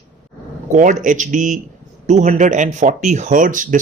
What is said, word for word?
Quad H D two hundred forty hertz